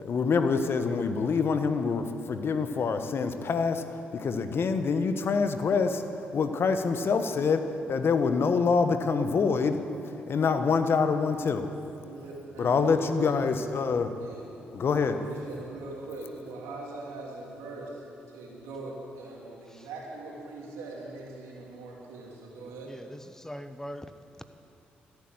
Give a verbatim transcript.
Remember, it says when we believe on him, we're forgiven for our sins past, because again, then you transgress what Christ himself said, that there will no law become void, and not one jot or one tittle. But I'll let you guys, uh, go ahead. Yeah, this is the same verse.